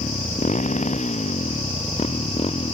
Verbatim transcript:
(no speech)